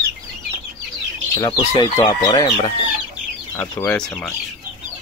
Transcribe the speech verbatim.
Yo la puse ahí toda por hembra. A tu ese macho.